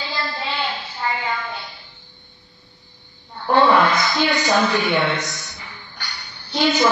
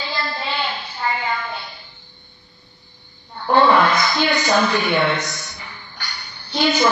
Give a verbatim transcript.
Alright, here's some videos. Here's what